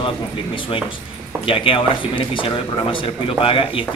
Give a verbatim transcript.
a cumplir mis sueños, ya que ahora soy beneficiario del programa Serpi lo Paga y estoy